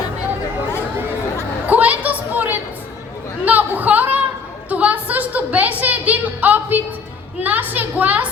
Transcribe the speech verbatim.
Което според много хора, това също беше един опит нашия глас